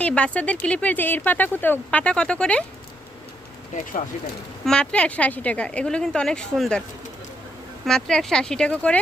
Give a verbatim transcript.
এই বাচ্চাদের ক্লিপের যে এর পাতা কত পাতা কত করে? একশো আশি টাকা, মাত্র একশো আশি টাকা। এগুলো কিন্তু অনেক সুন্দর, মাত্র একশো আশি টাকা করে।